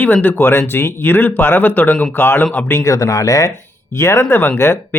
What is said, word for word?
வந்து குறைஞ்சி இருள் பரவ தொடங்கும் காலம் அப்படிங்கிறதுனால இறந்தவங்க